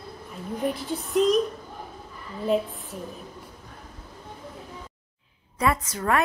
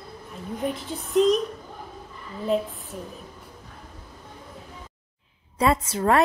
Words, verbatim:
Are you ready to see? Let's see. That's right.